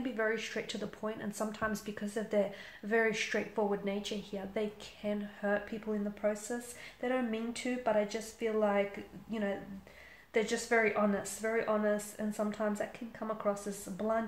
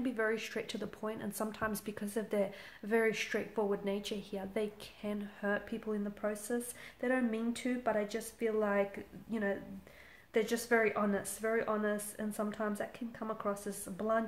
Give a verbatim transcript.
be very straight to the point, and sometimes because of their very straightforward nature here, they can hurt people in the process. They don't mean to, but I just feel like, you know, they're just very honest, very honest, and sometimes that can come across as blunt